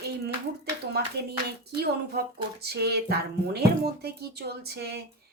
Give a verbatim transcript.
এই মুহূর্তে তোমাকে নিয়ে কি অনুভব করছে, তার মনের মধ্যে কি চলছে,